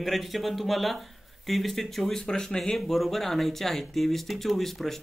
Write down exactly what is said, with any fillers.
इंग्रजीचे पण तुम्हाला तेवीस ते चोवीस प्रश्न हे बरोबर आणायचे आहेत. तेवीस ते चोवीस प्रश्न